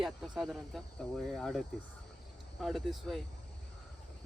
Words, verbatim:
आता साधारणतः वय अडतीस अडतीस वय